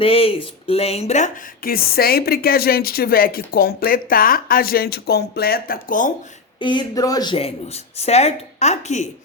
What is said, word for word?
Três. Lembra que sempre que a gente tiver que completar, a gente completa com hidrogênios, certo? Aqui,